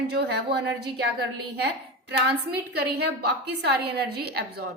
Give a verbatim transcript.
जो है वो एनर्जी क्या कर ली है, ट्रांसमिट करी है, बाकी सारी एनर्जी एब्जॉर्ब